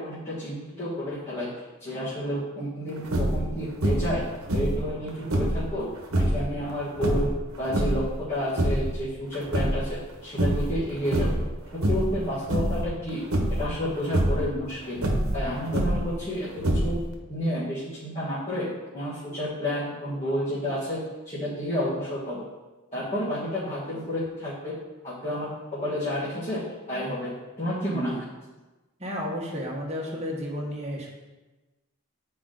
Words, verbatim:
একটা চিন্তা করে ফেলাই যে আসলে কোনদিন কখন কি হয়ে যায় এইভাবে কিছু করে থাকবো নাকি আমি আমার গোল বা যে লক্ষ্যটা আছে যে ফিউচার প্ল্যানটা আছে সেটা দিকে এগিয়ে যাবো। সত্যি বলতে বাস্তবতাটা কি এটা আসলে বোঝার পরে মুশকিল। তাই আমি মনে করছি এত কিছু নিয়ে বেশি চিন্তা না করে আমার ফিউচার প্ল্যান ও গোল যেটা আছে সেটার দিকে অগ্রসর হবো। তারপর বাকিটা ভাগ্যের উপরে থাকবে, ভাগ্য আমার কপালে যা রেখেছে তাই হবে। তোমার কি মনে হয়? হ্যাঁ, অবশ্যই আমাদের আসলে জীবন নিয়ে